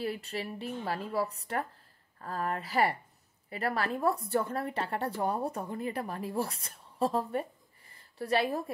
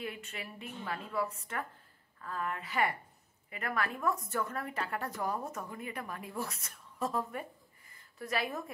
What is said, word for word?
এই ট্রেন্ডিং মানি বক্সটা। আর হ্যাঁ, এটা মানি বক্স, যখন আমি টাকাটা জমাবো তখনই এটা মানি বক্স হবে। তো যাই হোক,